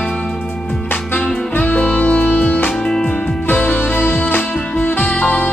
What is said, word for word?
(no speech)